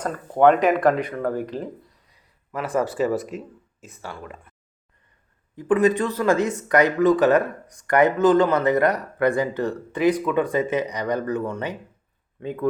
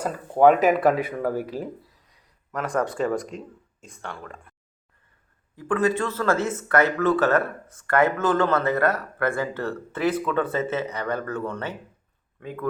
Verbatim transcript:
And quality and condition ఉన్న వెహికల్ని మన సబ్స్క్రైబర్స్కి ఇస్తాను కూడా. ఇప్పుడు మీరు చూస్తున్నది స్కై బ్లూ కలర్. స్కై బ్లూలో మన దగ్గర ప్రజెంట్ త్రీ స్కూటర్స్ అయితే అవైలబుల్గా ఉన్నాయి. మీకు